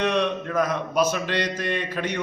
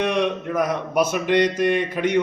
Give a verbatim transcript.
ਜਿਹੜਾ ਬੱਸ ਅੱਡੇ ਤੇ ਖੜੀ